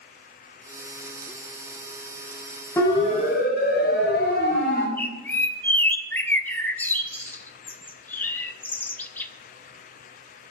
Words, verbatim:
(no speech)